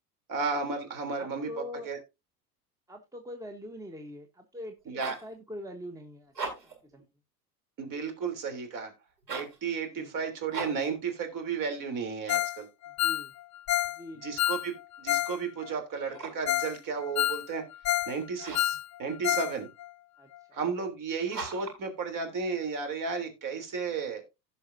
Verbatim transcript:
हाँ, हमार हमारे अब तो मम्मी-पापा के अब तो कोई वैल्यू ही नहीं रही है। अब तो एटी एटी या फ़ाइव कोई वैल्यू नहीं है आज आज के समय में। बिल्कुल सही कहा। एटी एटी जी। फ़ाइव छोड़िए नाइंटी फ़ाइव को भी वैल्यू नहीं है आजकल। जी। जी, जी। जिसको भी जिसको भी पूछो आपका लड़के का रिज़ल्ट क्या हुआ? वो बोलते हैं नाइंटी सिक्स नाइंटी सेवन। अच्छा। हम लोग यही सोच में पड़ जाते हैं, यार यार ये कैसे